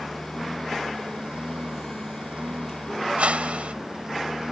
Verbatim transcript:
(no speech)